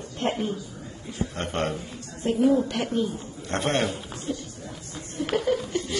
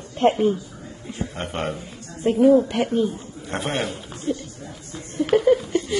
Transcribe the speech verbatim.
Pet me. High five. It's like, no, pet me. High five.